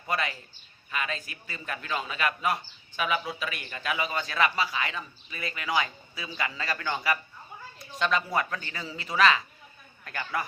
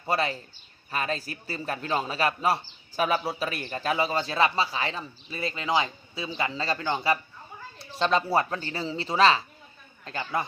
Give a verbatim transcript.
พอได้หาได้สิบตื่มกันพี่น้องนะครับเนาะสำหรับลอตเตอรี่อาจารย์ร้อยก็ว่าจะรับมาขายน้ำเล็กๆน้อยๆตื่มกันนะครับพี่น้องครับสำหรับงวดวันที่หนึ่งมิถุนายนนะครับเนาะ